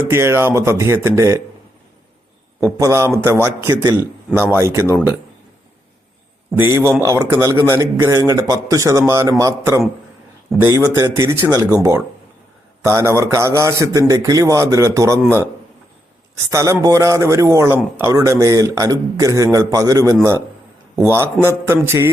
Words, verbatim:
ഇരുപത്തിയേഴാമത്തെ അധ്യായത്തിന്റെ മുപ്പതാമത്തെ വാക്യത്തിൽ നാം വായിക്കുന്നുണ്ട്, ദൈവം അവർക്ക് നൽകുന്ന അനുഗ്രഹങ്ങളുടെ പത്തു ശതമാനം മാത്രം ദൈവത്തിന് തിരിച്ചു നൽകുമ്പോൾ താൻ അവർക്ക് ആകാശത്തിന്റെ കിളിവാതിലുകൾ തുറന്ന് സ്ഥലം പോരാതെ വരുവോളം അവരുടെ മേൽ അനുഗ്രഹങ്ങൾ പകരുമെന്ന് വാഗ്ദത്തം ചെയ്യും.